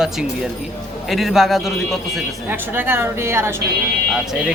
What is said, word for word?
চিংড়ি আর কি। এটির বাঘা দরদি কত চাইতেছে? একশো টাকা আর ওটি আড়াইশো টাকা। আচ্ছা, এটা